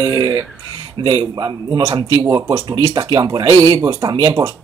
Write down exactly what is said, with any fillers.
de, de unos antiguos pues turistas que iban por ahí, pues también pues